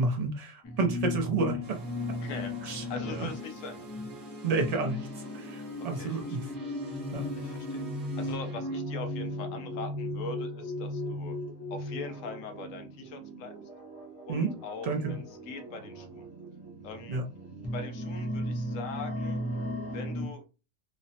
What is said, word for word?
machen. Und ich hätte Ruhe. Ja, also du würdest nichts verändern? Nee, gar nichts. Absolut nichts. Ja. Also was ich dir auf jeden Fall anraten würde, ist, dass du auf jeden Fall mal bei deinen T-Shirts bleibst. Und hm, auch, wenn es geht, bei den Schuhen. Ähm, ja. Bei den Schuhen würde ich sagen, wenn du